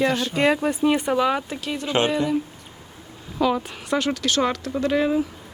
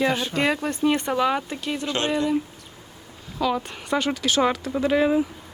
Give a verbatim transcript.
Є огірки квасні, салат такий зробили. От, Сашу такі шорти подарили.